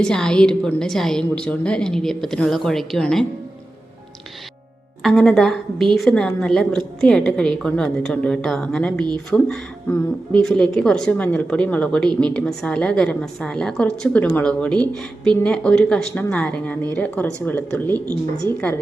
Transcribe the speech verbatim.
ചായ ഇരിപ്പുണ്ട്. ചായയും കുടിച്ചുകൊണ്ട് ഞാൻ ഇടിയപ്പത്തിനുള്ള കുഴയ്ക്കുവാണേ. അങ്ങനെ ദാ ബീഫ് നല്ല വൃത്തിയായിട്ട് കഴുകിക്കൊണ്ട് വന്നിട്ടുണ്ട് കേട്ടോ. അങ്ങനെ ബീഫും ബീഫിലേക്ക് കുറച്ച് മഞ്ഞൾപ്പൊടി, മുളക് പൊടി, മീറ്റ് മസാല, ഗരം മസാല, കുറച്ച് കുരുമുളക് പൊടി, പിന്നെ ഒരു കഷ്ണം നാരങ്ങാനീര്, കുറച്ച് വെളുത്തുള്ളി, ഇഞ്ചി, കറി